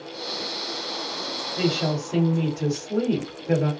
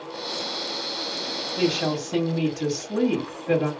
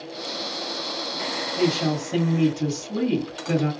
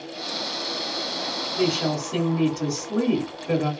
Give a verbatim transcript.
They shall sing me to sleep. Good